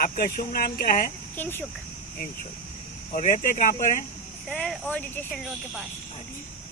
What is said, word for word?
आपका शुभ नाम क्या है? किंशुक। किंशुक। और रहते कहाँ पर हैं? सर, ओल्ड स्टेशन रोड के पास।